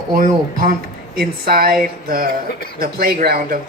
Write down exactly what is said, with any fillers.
oil pump inside the the playground of